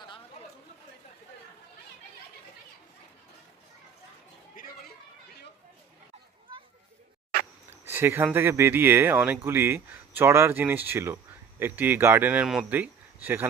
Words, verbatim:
সেখান থেকে বেরিয়ে অনেকগুলি চড়ার জিনিস ছিল একটি গার্ডেনের মধ্যেই। সেখানে